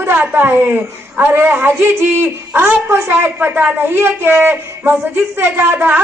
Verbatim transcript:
आता है। अरे हाजी जी, आपको शायद पता नहीं है कि मस्जिद से ज्यादा